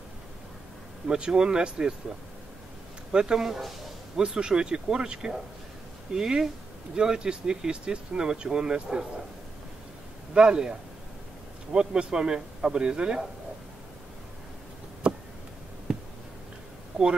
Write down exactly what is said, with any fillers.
мочегонное средство. Поэтому высушивайте корочки и делайте с них естественное мочегонное средство. Далее, вот мы с вами обрезали.